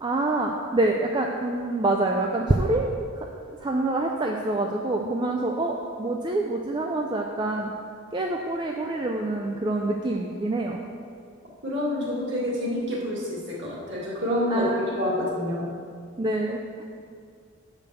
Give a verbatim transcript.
아 네. 약간 음 맞아요. 약간 추리 가 장르가 살짝 있어 가지고 보면서 '어 뭐지, 뭐지?' 하면서 약간 계속 꼬리에 꼬리를 무는 그런 느낌이 있긴 해요. 아 네.